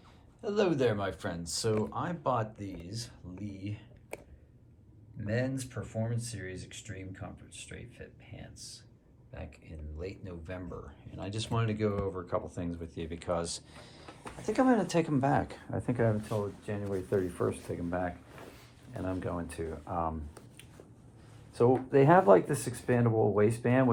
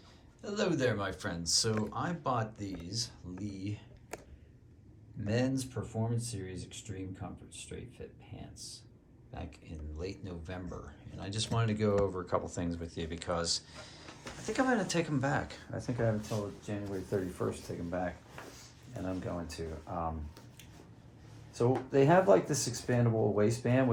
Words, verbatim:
Hello there, my friends. So I bought these Lee Men's Performance Series Extreme Comfort Straight Fit Pants back in late November. And I just wanted to go over a couple things with you because I think I'm going to take them back. I think I have until January thirty-first to take them back. And I'm going to. Um, so they have like this expandable waistband,